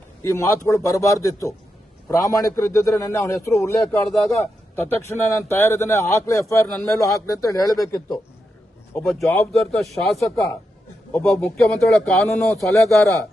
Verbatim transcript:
ಈ ಮಾತುಗಳು ಬರಬಾರ್ದಿತ್ತು. ಪ್ರಾಮಾಣಿಕರಿದ್ದಿದ್ರೆ ನನ್ನ ಅವನ ಹೆಸರು ಉಲ್ಲೇಖ ಆಡಿದಾಗ ತತ್ಕ್ಷಣ ನಾನು ತಯಾರಿದ್ದೇನೆ, ಹಾಕ್ಲಿ ಎಫ್ಐಆರ್ ನನ್ನ ಮೇಲೂ ಹಾಕ್ಲಿ ಅಂತ ಹೇಳಿ ಹೇಳಬೇಕಿತ್ತು. ಒಬ್ಬ ಜವಾಬ್ದಾರಿತ ಶಾಸಕ, ಒಬ್ಬ ಮುಖ್ಯಮಂತ್ರಿಗಳ ಕಾನೂನು ಸಲಹೆಗಾರ